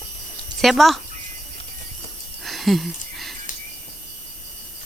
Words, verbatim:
แซ่บบ่